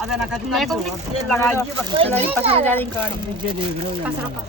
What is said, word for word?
ada nak kat nak tu. Dia lagi bagi. Pasal jaring kau. Dia dia. Pasal apa?